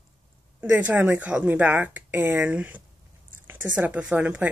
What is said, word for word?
they finally called me back and to set up a phone appointment